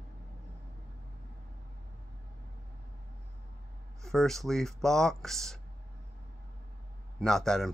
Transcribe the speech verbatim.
First leaf box. Not that impressive.